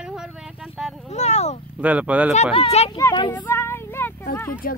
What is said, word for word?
Mejor voy a cantar. No. Dale, pues, dale, pues.